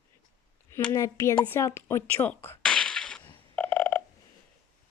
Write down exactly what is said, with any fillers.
У мене п'ятдесят очок.